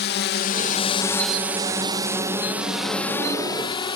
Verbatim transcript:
(no speech)